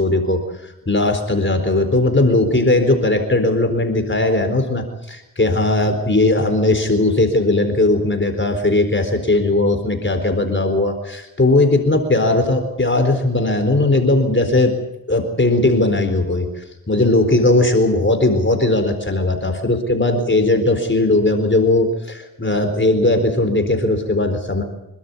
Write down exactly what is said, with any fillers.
देखो लास्ट तक जाते हुए। तो मतलब लोकी का एक जो कैरेक्टर डेवलपमेंट दिखाया गया है ना उसमें, कि हाँ ये हमने शुरू से इसे विलन के रूप में देखा, फिर ये कैसे चेंज हुआ, उसमें क्या क्या बदलाव हुआ। तो वो एक इतना प्यार सा प्यार से बनाया ना उन्होंने, एकदम जैसे पेंटिंग बनाई हो कोई। मुझे लोकी का वो शो बहुत ही बहुत ही ज़्यादा अच्छा लगा था। फिर उसके बाद एजेंट ऑफ शील्ड हो गया, मुझे वो अ, एक दो एपिसोड देखे, फिर उसके बाद समझ